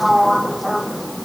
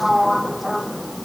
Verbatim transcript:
(no speech)